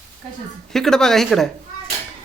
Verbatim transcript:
इकडं बघा इकडं